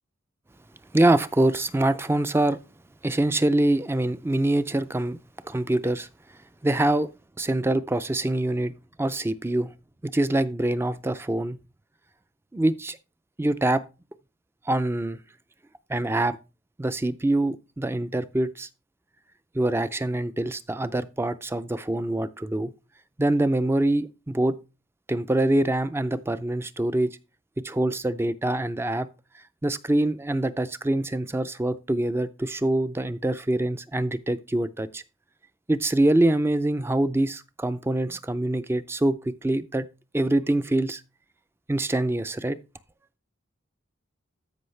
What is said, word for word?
Yeah, of course. Smartphones are essentially, I mean, miniature com- computers. They have central processing unit or C P U, which is like brain of the phone, which you tap on an app. The C P U the interprets your action and tells the other parts of the phone what to do. Then the memory, both temporary RAM and the permanent storage, which holds the data and the app. The screen and the touchscreen sensors work together to show the interference and detect your touch. It's really amazing how these components communicate so quickly that everything feels instantaneous, right?